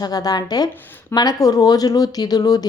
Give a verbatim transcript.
కదా అంటే మనకు రోజులు తిథులు